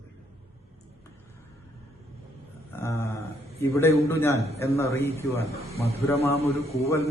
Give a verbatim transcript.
ഇവിടെ ഉണ്ടു ഞാൻ എന്നറിയിക്കുവാൻ മധുരമാമൊരു കൂവൽ